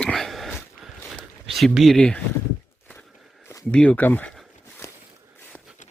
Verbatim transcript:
в Сибири белкам